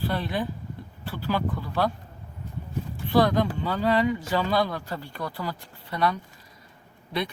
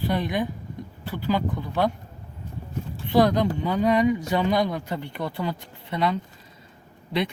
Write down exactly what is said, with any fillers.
Şöyle tutma kolu var. Sonra da manuel camlar var tabii ki, otomatik falan